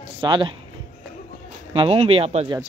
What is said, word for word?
啥的，俺们不要不下去。